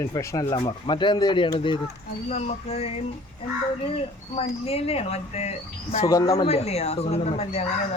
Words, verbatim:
Infection എല്ലാം മാറും. മറ്റേന്ത് ചെടിയാണ് ഇത്? ഇത് നമുക്ക് എന്തോ ഒരു മല്ലിയിലാണ്, മറ്റേ സുഗന്ധമല്ലി. സുഗന്ധമല്ലി അങ്ങനെ